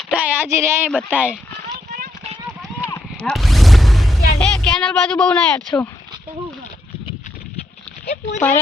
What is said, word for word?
તાય આજે રે અહીં બતાય એ કેનાલ બાજુ બહુ ના યાર છો